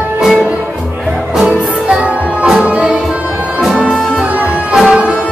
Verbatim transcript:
(no speech)